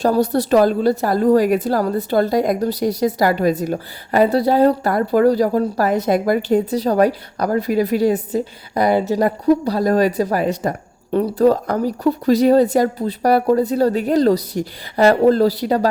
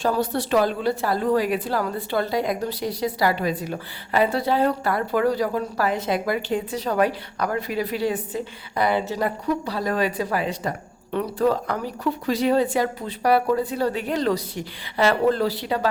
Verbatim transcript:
সমস্ত স্টলগুলো চালু হয়ে গেছিলো, আমাদের স্টলটাই একদম শেষে স্টার্ট হয়েছিল। তো যাই হোক, তারপরেও যখন পায়েস একবার খেয়েছে সবাই আবার ফিরে ফিরে এসছে যে না খুব ভালো হয়েছে পায়েসটা। তো আমি খুব খুশি হয়েছি। আর পুষ্পা করেছিল ওদিকে লস্যি, ও লস্যিটা